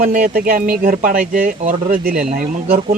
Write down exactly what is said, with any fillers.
म्हणणं येतं की आम्ही घर पाडायचे ऑर्डरच दिलेलं नाही, मग घर कोण